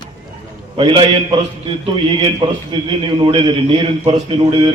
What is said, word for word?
ಪೈಲ ಏನ್ ಪರಿಸ್ಥಿತಿ ಇತ್ತು, ಈಗೇನ್ ಪರಿಸ್ಥಿತಿ ಇತ್ತು ನೀವು ನೋಡಿದಿರಿ, ನೀರಿನ ಪರಿಸ್ಥಿತಿ ನೋಡಿದಿರಿ.